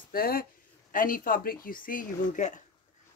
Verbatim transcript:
there. Any fabric you see, you will get